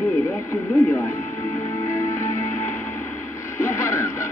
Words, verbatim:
Direto melhor. O Varanda.